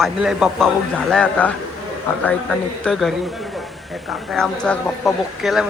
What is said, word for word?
Finally बाप्पा book झालाय. आता आता इथं निघतोय घरी. हे काका आमचा बाप्पा बुक केलाय.